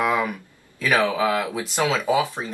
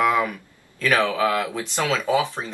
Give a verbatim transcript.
um, you know, uh, with someone offering